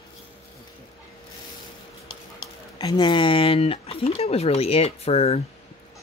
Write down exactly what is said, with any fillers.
And then I think that was really it for